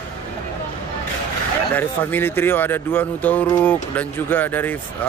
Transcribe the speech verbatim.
Dari family trio ada dua Nuta Uruk dan juga dari